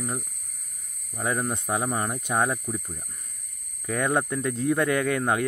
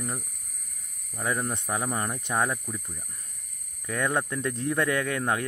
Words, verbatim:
ങ്ങൾ വളരുന്ന സ്ഥലമാണ് ചാലക്കുടിപ്പുഴ. കേരളത്തിൻ്റെ ജീവരേഖ എന്നറിയ